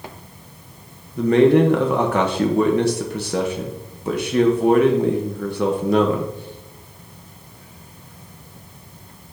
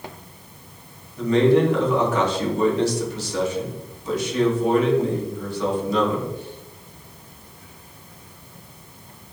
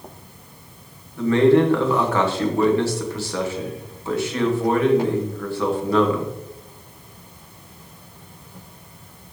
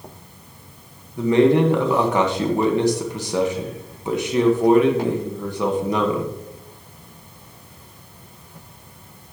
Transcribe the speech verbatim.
The maiden of Akashi witnessed the procession, but she avoided making herself known.